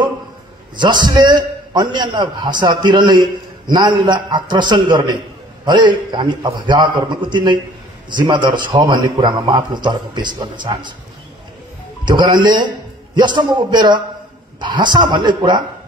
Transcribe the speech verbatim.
जसले अन्य भाषातिर नै नानीलाई आकर्षण गर्ने हरेक हामी अभिभावकहरुमा उति नै जिम्मेदार छ भन्ने कुरामा म आफ्नो तर्क पेश गर्न चाहन्छु। त्यो कारणले यस्तोमा उभिएर भाषा भन्ने कुरा